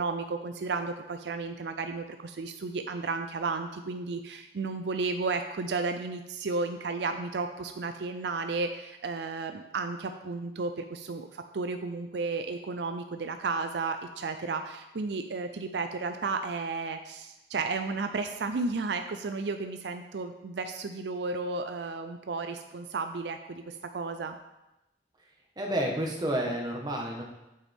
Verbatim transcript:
considerando che poi chiaramente magari il mio percorso di studi andrà anche avanti, quindi non volevo, ecco, già dall'inizio incagliarmi troppo su una triennale, ehm, anche appunto per questo fattore comunque economico della casa, eccetera. Quindi, ehm, ti ripeto, in realtà è cioè è una pressa mia, ecco, sono io che mi sento verso di loro, ehm, un po' responsabile, ecco, di questa cosa. Eh beh, questo è normale, no?